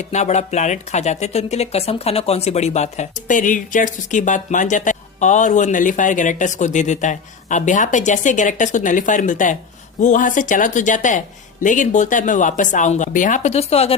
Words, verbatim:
इतना बड़ा प्लैनेट खा जाते तो उनके लिए कसम खाना कौन सी बड़ी बात है। इस पे रिचर्ड्स उसकी बात मान जाता है और वो नलीफायर गैलेक्टस को दे देता है। अब यहाँ पे जैसे गैलेक्टस को नलीफायर मिलता है वो वहां से चला तो जाता है लेकिन बोलता है मैं वापस आऊंगा। अब यहाँ पे दोस्तों अगर